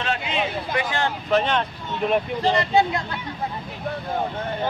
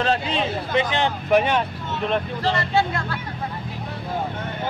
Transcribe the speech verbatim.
Lagi, space-nya banyak. Udah lagi, udah lagi.